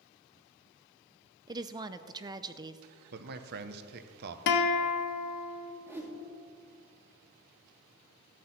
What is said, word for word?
It is one of the tragedies. Let my friends take thought.